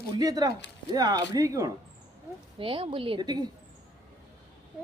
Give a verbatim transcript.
പുല്ലി എത്ര അഭിനയിക്കുവാണോ? വേഗം പുല്ലി എത്തിക്ക്.